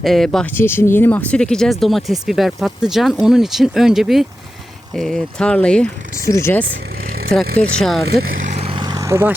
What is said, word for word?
Ee, bahçeye şimdi yeni mahsul ekeceğiz. Domates, biber, patlıcan. Onun için önce bir e, tarlayı süreceğiz. Traktör çağırdık. O bahçe